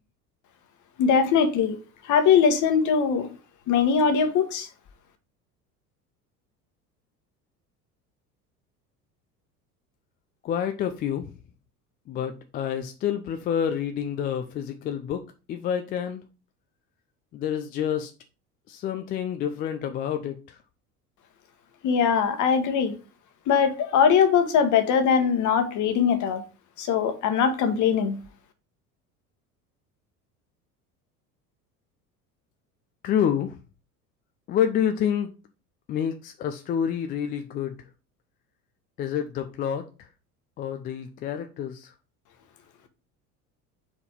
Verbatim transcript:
Definitely. Have you listened to many audiobooks? Quite a few, but I still prefer reading the physical book if I can. There is just something different about it. Yeah, I agree. But audiobooks are better than not reading at all. So I'm not complaining. True. What do you think makes a story really good? Is it the plot or the characters?